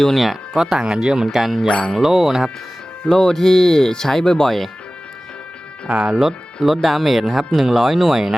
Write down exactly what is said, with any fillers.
สกิลเนี่ยก็ต่างกันเยอะเหมือนกันอย่างโล่นะครับโล่ที่ใช้บ่อยๆอ่าลดลดดาเมจนะครับหนึ่งร้อยหน่วยนะ